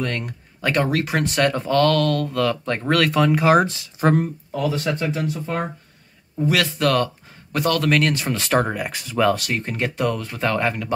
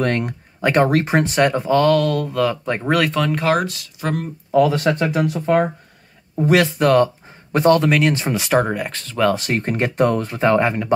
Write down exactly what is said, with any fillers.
doing like a reprint set of all the like really fun cards from all the sets I've done so far, with the with all the minions from the starter decks as well, so you can get those without having to buy